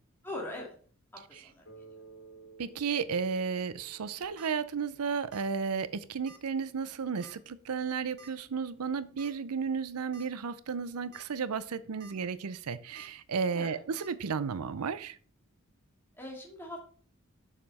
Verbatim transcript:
Doğru, evet. Hafta sonları geliyorum. Peki, eee, sosyal hayatınızda, eee, etkinlikleriniz nasıl? Ne sıklıkla neler yapıyorsunuz? Bana bir gününüzden, bir haftanızdan kısaca bahsetmeniz gerekirse, eee, Evet. nasıl bir planlaman var? Eee, şimdi haf